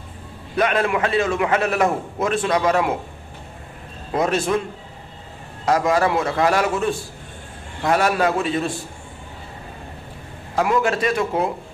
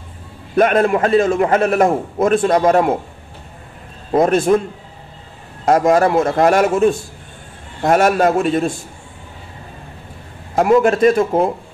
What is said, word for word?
لعن المحلل والمحلل له ورس أبارمو ورس أبارمو حلال قدس حلال ناقود جدس أمو قرتيتكو